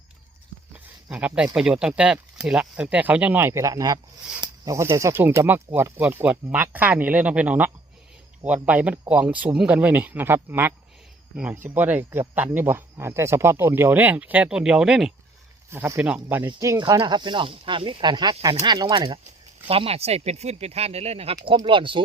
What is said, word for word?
นะครับได้ประโยชน์ตั้งแต่ทีละตั้งแต่เขายังน้อยไปละนะครับเราเข้าใจสักช่วงจะมากวดกวดกวดมักข้านี่เลยน้องพี่น้องเนาะกวดใบมันกองสุมกันไว้นี่นะครับมักหน่อยสิบ่ได้เกือบตันนี่บ่แต่เฉพาะต้นเดียวเนี่ยแค่ต้นเดียวเนี่ยนี่นะครับพี่น้องบ้านนี้จริงเขานะครับพี่น้องถ้ามีการหักการห้านลงมาเนี่ยครับสามารถใส่เป็นฟืนเป็นท่านได้เลยนะครับความร้อนสูง